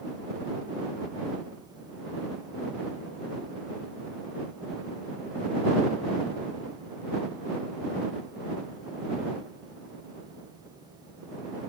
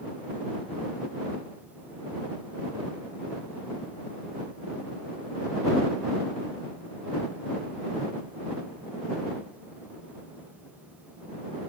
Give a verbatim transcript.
(no speech)